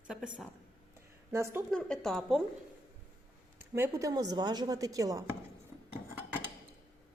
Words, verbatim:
Записав. Наступним етапом ми будемо зважувати тіла.